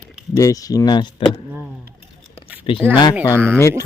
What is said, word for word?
દેશી નાસ્તો પછી નાખવાનું મીઠું